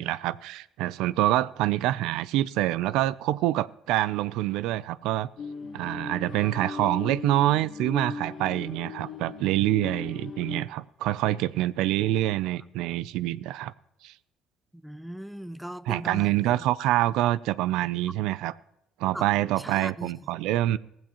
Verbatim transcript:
แหละครับแต่ส่วนตัวก็ตอนนี้ก็หาอาชีพเสริมแล้วก็ควบคู่กับการลงทุนไปด้วยครับก็อ่าอาจจะเป็นขายของเล็กน้อยซื้อมาขายไปอย่างเงี้ยครับแบบเรื่อยๆอย่างเงี้ยครับค่อยๆเก็บเงินไปเรื่อยๆในในชีวิตนะครับอืมก็แผนการเป็นประมาณเงินก็คร่าวๆก็จะประมาณนี้ใช่ไหมครับต่อไปต่อไปใช่ผมขอเริ่ม